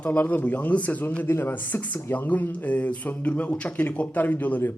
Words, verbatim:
haftalarda bu yangın sezonu nedeniyle ben sık sık yangın e, söndürme uçak helikopter videoları yapıyorum.